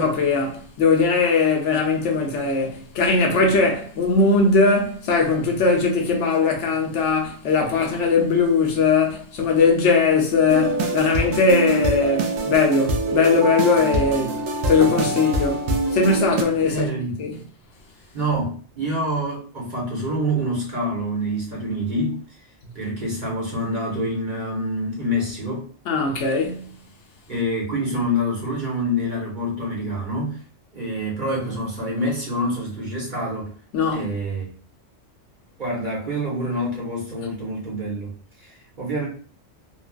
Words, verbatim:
propria, devo dire veramente molto carina. Poi c'è un mood, sai, con tutta la gente che balla, canta, la partner del blues, insomma del jazz, veramente bello, bello, bello e te lo consiglio. Sei mai stato negli Stati Uniti? No, io ho fatto solo uno scalo negli Stati Uniti perché stavo, sono andato in, um, in Messico. Ah, ok. E quindi sono andato solo, diciamo, nell'aeroporto americano, e, però ecco, sono stato in Messico, non so se tu ci sei stato. No. E, guarda, quello pure è un altro posto molto molto bello. Ovviamente